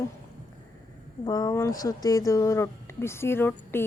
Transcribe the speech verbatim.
wow ಅನಿಸುತ್ತೆ ಇದು ರೊಟ್ಟಿ, ಬಿಸಿ ರೊಟ್ಟಿ